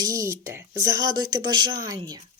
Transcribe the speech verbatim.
Мрійте, загадуйте бажання.